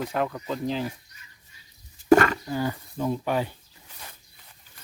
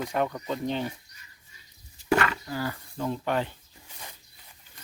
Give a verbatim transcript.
เช้ากับก้นใหญ่อ่าลงไป